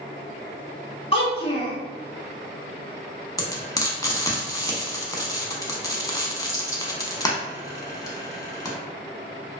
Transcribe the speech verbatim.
Enter.